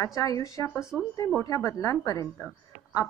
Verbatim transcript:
त्याच्या आयुष्यापासून ते मोठ्या बदलांपर्यंत